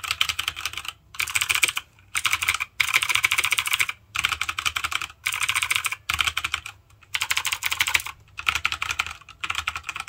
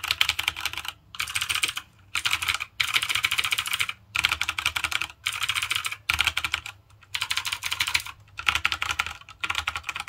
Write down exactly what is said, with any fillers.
(no speech)